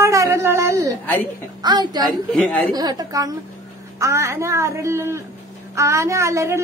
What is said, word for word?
ആന അരൽ ആന അലരൽ